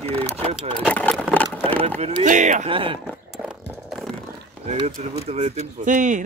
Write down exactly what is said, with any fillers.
¿Qué fue? Ay, me perdí. Sí. Me dio otro punto de tiempo. Sí.